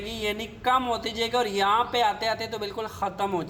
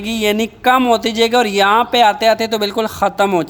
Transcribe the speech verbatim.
यानी कम होती जाएगी और यहाँ पे आते आते तो बिल्कुल ख़त्म हो